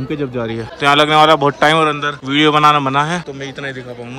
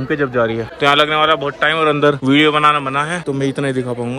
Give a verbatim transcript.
पे जब जा रही है तो यहाँ लगने वाला बहुत टाइम और अंदर वीडियो बनाना बना है तो मैं इतना ही दिखा पाऊंगा।